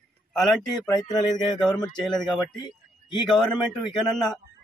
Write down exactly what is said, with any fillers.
అలాంటి ప్రయత్నాలు ఏది గవర్నమెంట్ చేయలేదు కాబట్టి ఈ గవర్నమెంట్ ఇకనన్నా